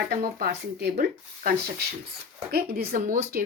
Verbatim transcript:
bottom of passing table constructions. Okay, this is the most